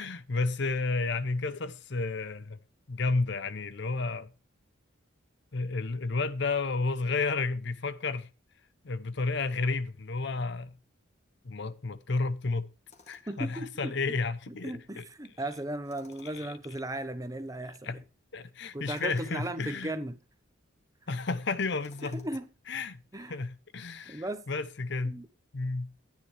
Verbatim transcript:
بس آه، يعني قصص آه، جامدة، يعني اللي هو ال- الواد ده وهو صغير بيفكر بطريقة غريبة، اللي هو ما ما تجرب تنط هيحصل ايه يعني؟ يا سلام، أنا لازم انقذ العالم، يعني ايه اللي هيحصل ايه؟ كنت مش هتنقذ فاهم. العالم في الجنة. ايوه بالظبط. بس بس كده. مم.